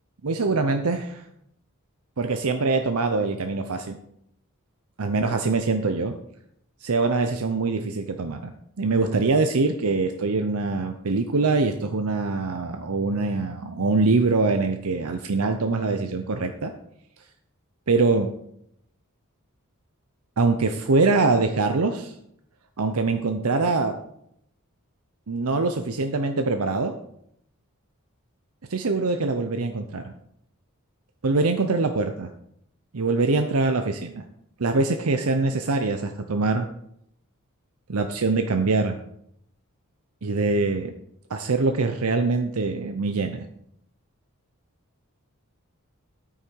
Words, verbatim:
Muy seguramente, porque siempre he tomado el camino fácil. Al menos así me siento yo. Sea una decisión muy difícil que tomara. Y me gustaría decir que estoy en una película y esto es una o, una, o un libro en el que al final tomas la decisión correcta. Pero aunque fuera a dejarlos, aunque me encontrara no lo suficientemente preparado, estoy seguro de que la volvería a encontrar. Volvería a encontrar la puerta y volvería a entrar a la oficina. Las veces que sean necesarias hasta tomar la opción de cambiar y de hacer lo que realmente me llene.